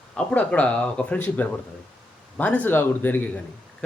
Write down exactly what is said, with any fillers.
అప్పుడు అక్కడ ఒక ఫ్రెండ్షిప్ ఏర్పడుతుంది. బానిస కాకూడదు దేనికి కానీ.